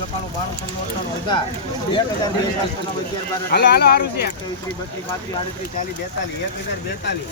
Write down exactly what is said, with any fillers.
હાલો હાલો સારું છે. બત્રીસ પાંત્રીસ આડત્રીસ ચાલીસ બેતાલીસ એક હજાર બેતાલીસ